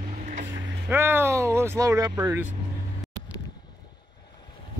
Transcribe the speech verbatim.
Oh, let's load up, Brutus.